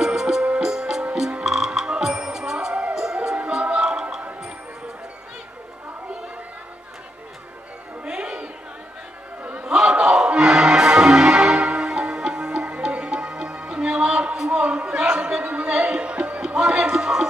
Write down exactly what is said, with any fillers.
তুমি আমার জীবন অনেক